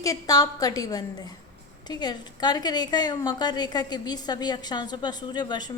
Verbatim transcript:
के ताप कटिबंध है, ठीक है। कर्क रेखा एवं मकर रेखा के बीच सभी अक्षांशों पर सूर्य वर्ष में